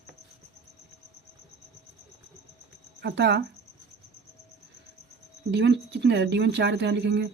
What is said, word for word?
अतः D one कितना है, डी वन चार है तो यहाँ लिखेंगे